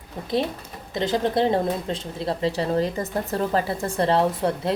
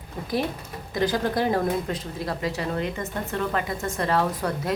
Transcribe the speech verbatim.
Okay. तर अशा प्रकारे नवनवीन प्रश्नपत्रिका आपल्या चॅनलवर येत असतात. सर्व पाठाचा सराव, स्वाध्याय